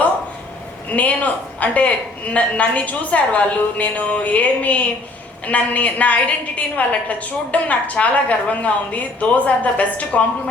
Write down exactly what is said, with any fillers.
నేను అంటే నన్ను చూశారు వాళ్ళు, నేను ఏమి నన్ను నా ఐడెంటిటీని వాళ్ళు అట్లా చూడడం నాకు చాలా గర్వంగా ఉంది. Those are the best compliment